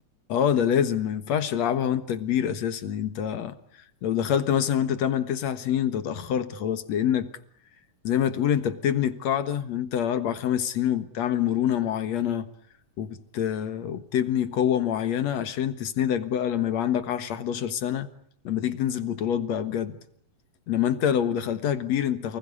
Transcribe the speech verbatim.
اه ده لازم، ما ينفعش تلعبها وانت كبير اساسا. انت لو دخلت مثلا وانت تمن تسع سنين انت اتأخرت خلاص، لانك زي ما تقول انت بتبني القاعدة وانت اربع خمس سنين، وبتعمل مرونة معينة وبت... وبتبني قوة معينة عشان تسندك بقى لما يبقى عندك عشر حداشر سنة، لما تيجي تنزل بطولات بقى بجد. انما انت لو دخلتها كبير انت